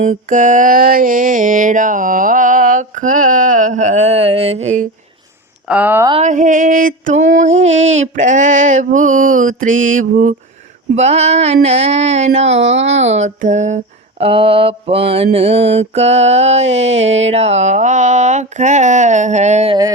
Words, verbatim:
कए राख है। आहे तुम्हें प्रभु त्रिभुवननाथ अपन कए राख है।